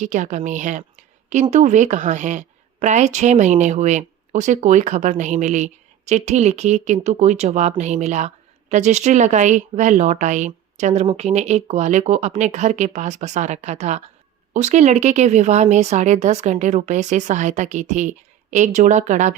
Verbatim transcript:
कि क्या कमी है, किंतु वे कहाँ हैं। प्राय छः महीने हुए, उसे कोई खबर नहीं मिली। चिट्ठी लिखी किंतु कोई जवाब नहीं मिला। रजिस्ट्री लगाई, वह लौट आई। चंद्रमुखी ने एक ग्वाले को अपने घर के पास बसा रखा था। उसके लड़के के विवाह में साढ़े दस घंटे रुपए से सहायता की थी। एक जोड़ा कड़ा